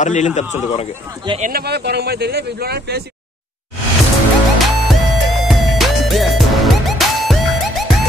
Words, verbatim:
அரளியிலும் தப்பு சொல்லுது குரங்கு. என்ன பார்க்க குரங்கு மாதிரி தெரியல. இவ்வளவு நேரம் பேசி